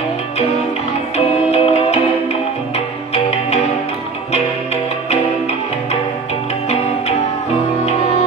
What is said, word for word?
(no speech)